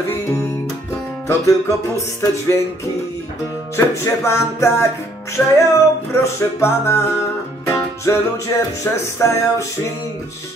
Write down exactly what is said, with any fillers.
To tylko puste dźwięki. Czym się pan tak przejął, proszę pana, że ludzie przestają śnić?